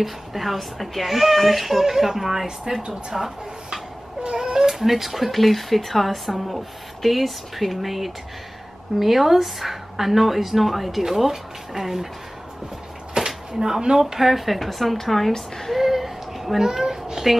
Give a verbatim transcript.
the house again. I need to go pick up my stepdaughter. I need to quickly feed her some of these pre-made meals. I know it's not ideal, and you know I'm not perfect, but sometimes when things